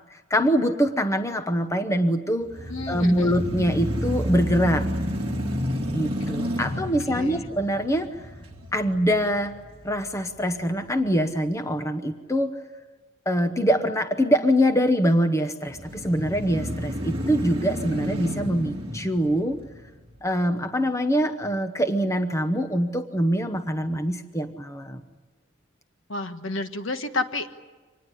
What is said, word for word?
Kamu butuh tangannya ngapa-ngapain dan butuh, Mmm, eee, mhm. mulutnya itu bergerak, gitu. Atau misalnya Oke. sebenarnya ada rasa stres karena kan biasanya orang itu, eee, tidak pernah tidak menyadari bahwa dia stres, tapi sebenarnya dia stres. Itu juga sebenarnya bisa memicu, mmm, apa namanya, eee, keinginan kamu untuk ngemil makanan manis setiap malam. Wah, bener juga sih tapi